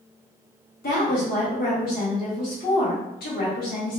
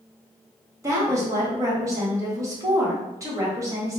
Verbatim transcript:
That was what a representative was for, to represent his